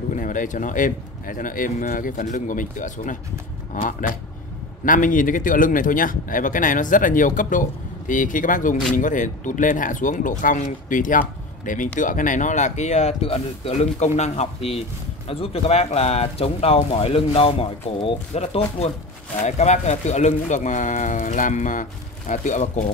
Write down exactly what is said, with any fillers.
cái này vào đây cho nó êm, đấy, cho nó êm cái phần lưng của mình tựa xuống này. Đó, đây năm mươi nghìn cho cái tựa lưng này thôi nhá. Đấy, và cái này nó rất là nhiều cấp độ, thì khi các bác dùng thì mình có thể tụt lên hạ xuống độ cong tùy theo để mình tựa. Cái này nó là cái tựa tựa lưng công năng học, thì nó giúp cho các bác là chống đau mỏi lưng, đau mỏi cổ rất là tốt luôn. Đấy, các bác tựa lưng cũng được mà làm à, tựa vào cổ